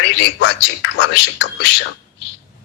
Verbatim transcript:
শারীরিক বাহ্যিক মানসিক অবশ্যই